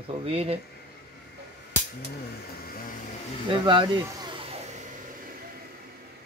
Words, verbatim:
phổ biến đấy. Đây vào đi.